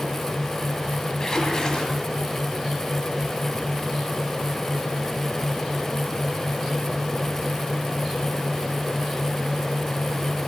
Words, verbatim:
(no speech)